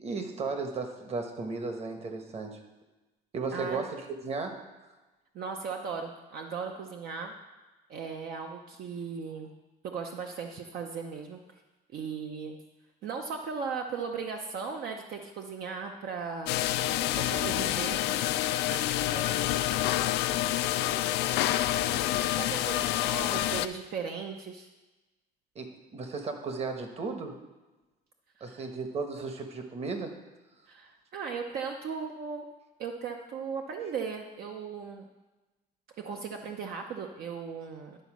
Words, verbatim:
E histórias das, das comidas é interessante. E você gosta de Ah, cozinhar? nossa, eu adoro. Adoro cozinhar. É algo que eu gosto bastante de fazer mesmo. E não só pela, pela obrigação, né, de ter que cozinhar para para poder viver, fazer coisas novas, coisas diferentes. E você sabe cozinhar de tudo? Assim, de todos os tipos de comida? Ah, eu tento, eu tento aprender. Eu, eu consigo aprender rápido. Eu